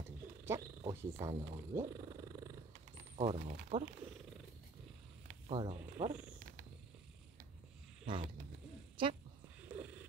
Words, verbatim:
じゃお膝の上、ゴロゴロゴロゴロ、まるちゃん。